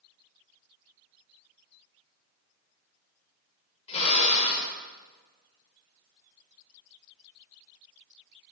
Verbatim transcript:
(no speech)